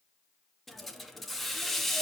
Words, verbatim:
(no speech)